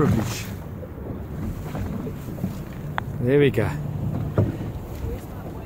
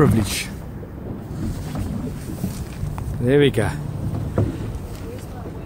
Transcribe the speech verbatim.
Privilege. There we go.